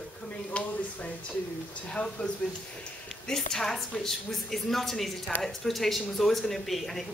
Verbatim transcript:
Coming all this way to, to help us with this task, which was is not an easy task. Exploitation was always going to be, and it